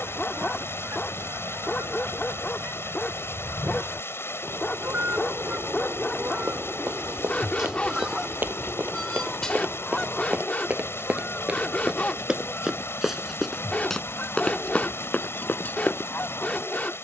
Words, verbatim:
(no speech)